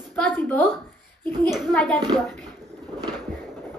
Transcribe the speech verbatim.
Buzzy ball, you can get it from my dad's work.